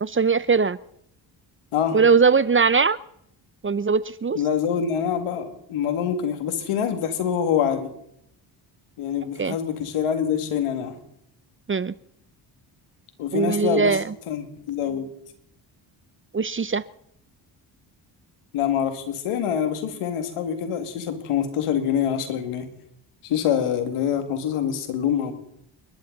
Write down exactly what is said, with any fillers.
عشرة جنيه اخرها. ولو اه. زود نعناع ما بيزودش لا، فلوس؟ زود نعناع بقى الموضوع ممكن يخ... بس في ناس بتحسبه هو هو عادي، يعني اوكي. بتحسبك الشاي العادي زي الشاي نعناع. امم. وفي ناس لا، وال بس تزود. والشيشة؟ لا ما اعرفش، بس هي انا أنا بشوف يعني اصحابي كده الشيشه ب خمستاشر جنيه، عشرة جنيه، شيشه اللي هي خصوصا السلومه.